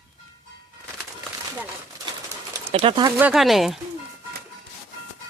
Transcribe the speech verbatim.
এটা থাকবে এখানে।